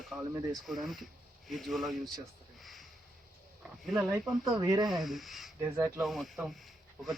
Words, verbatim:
కాళ్ళ మీద వేసుకోవడానికి ఈ జోలా యూజ్ చేస్తారు. ఇలా లైఫ్ అంతా వేరే అది. డెజర్ట్లో మొత్తం ఒక